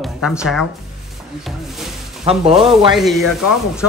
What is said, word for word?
tám sáu. Hôm bữa quay thì có một số